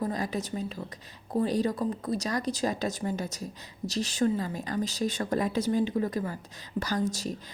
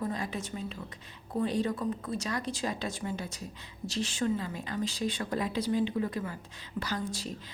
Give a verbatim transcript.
কোনো অ্যাটাচমেন্ট হোক, কোন এইরকম যা কিছু অ্যাটাচমেন্ট আছে যিশুর নামে আমি সেই সকল অ্যাটাচমেন্টগুলোকে বাদ ভাঙছি।